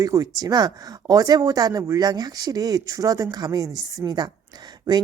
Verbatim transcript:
보이고 있지만 어제보다는 물량이 확실히 줄어든 감이 있습니다. 왜냐하면